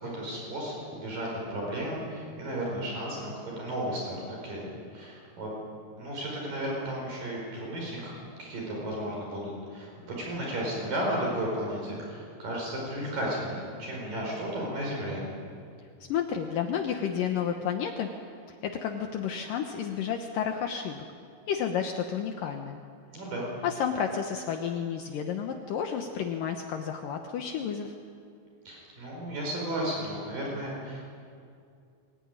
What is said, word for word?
какой-то способ убежать от проблем и, наверное, шанс на какой-то новый старт. Окей. Вот. Ну, все-таки, наверное, там еще и трудности к- какие-то, возможно, будут. Почему начать с нуля на другой планете кажется привлекательнее, чем менять что-то на Земле? Смотри, для многих идея новой планеты– это как будто бы шанс избежать старых ошибок и создать что-то уникальное. Ну да. А сам процесс освоения неизведанного тоже воспринимается как захватывающий вызов. Ну, я согласен. Вот, наверное,